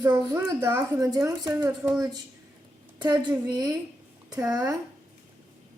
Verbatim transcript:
Założymy dach i będziemy chcieli otworzyć te drzwi, te